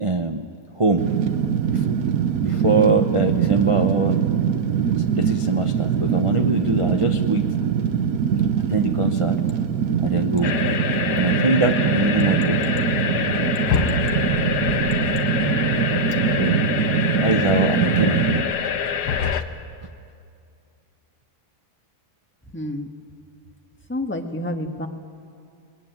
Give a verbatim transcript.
um, home before uh, December or let's say December starts. But if I'm unable to do that, I'll just wait, attend the concert, and then go. And I think that would be more. That is how I'm doing. Hmm. Sounds like you have a plan.